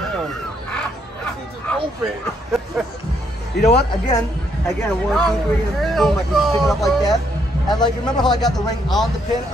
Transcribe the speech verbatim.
That shit just open. You know what? Again, again, one, two, three, and boom, I can just pick it up like that. And like, remember how I got the ring on the pin?